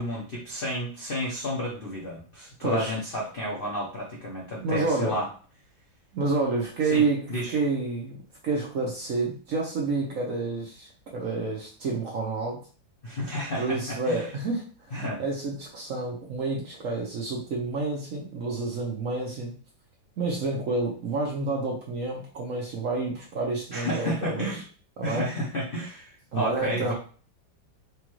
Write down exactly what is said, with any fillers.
do mundo, tipo, sem, sem sombra de dúvida. Toda pois. A gente sabe quem é o Ronaldo praticamente, até sei lá. Mas olha, fiquei, Sim, fiquei, fiquei esclarecido, já sabia que eras, que eras time Ronaldo, por isso é, essa discussão comigo, esquece, eu sou time Messi, vou usar sempre Messi, mas tranquilo, vais mudar de opinião, porque o Messi vai ir buscar este dinheiro, está bem? Ok, então.